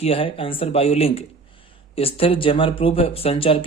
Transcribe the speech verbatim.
किया है आंसर बायोलिंक। स्थिर जैमर प्रूफ संचार